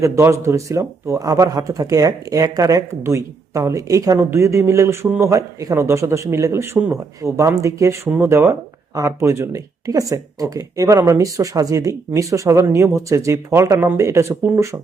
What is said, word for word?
দশ ধরেছিলাম, তো আবার হাতে থাকে এক, এক আর এক দুই, তাহলে এইখানেও দুই দিয়ে মিলে গেলে শূন্য হয়, এখানেও দশে দশে মিলে গেলে শূন্য হয়। তো বাম দিকে শূন্য দেওয়ার আর প্রয়োজন নেই, ঠিক আছে। ওকে, এবার আমরা মিশ্র সাজিয়ে দিই। মিশ্র সাজানোর নিয়ম হচ্ছে যে ফলটা নামবে এটা হচ্ছে পূর্ণ সংখ্যা।